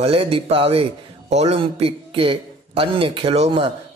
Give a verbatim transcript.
भले दीपा आवे ओलंपिक के अन्य खेलों में